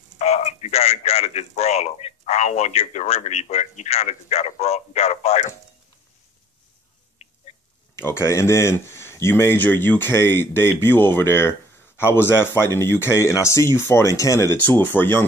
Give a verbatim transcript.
uh, you gotta gotta just brawl them. I don't want to give the remedy, but you kind of just gotta brawl. You gotta fight them. Okay, and then you made your U K debut over there. How was that fight in the U K? And I see you fought in Canada too for a young